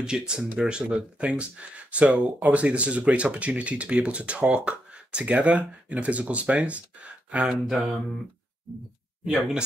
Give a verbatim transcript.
widgets and various other things. So obviously this is a great opportunity to be able to talk together in a physical space. And um, yeah, we're going to